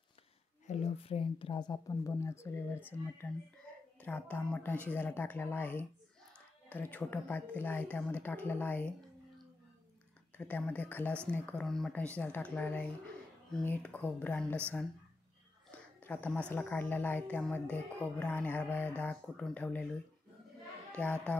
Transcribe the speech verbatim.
Hello friend, तर आज आपण बनवूया चुलीवरचं मटण. तर आता मटण शिजायला टाकलेलं आहे. तर छोटं पातेलं आहे, त्यामध्ये टाकलेलं आहे. तर त्यामध्ये खलासणे करून मटण शिजायला टाकलेलं आहे. मीठ, खोबरं आणि लसूण. तर आता मसाला काढलेला आहे. त्यामध्ये खोबरं आणि हरभरा डाळ कुटून ठेवलेली ते आता